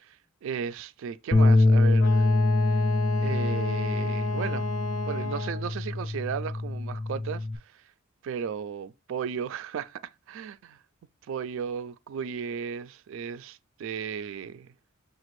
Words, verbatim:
Este, ¿qué más? A ver, eh, bueno, bueno, no sé, no sé si considerarlos como mascotas, pero pollo, pollo, cuyes, este,